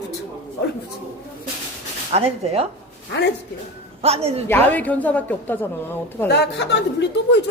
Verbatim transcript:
붙여. 얼른 붙여. 안 해도 돼요? 안 해줄게요. 안 해도 돼요? 야외 견사밖에 없다잖아. 어떡하려고. 나 카도한테 분리 또 보여줘.